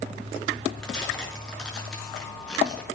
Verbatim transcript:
(no speech)